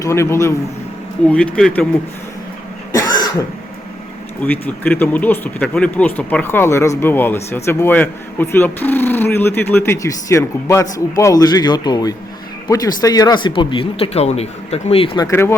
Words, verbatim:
Вони були у відкритому у відкритому доступі, так вони просто пархали, розбивалися. Оце буває отсюди прррр, і летить, летить і в стінку, бац, упав, лежить готовий. Потім встає раз і побіг. Ну така у них. Так ми їх накривали.